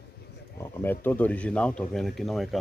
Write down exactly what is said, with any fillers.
Ó, como é todo original, tô vendo que não é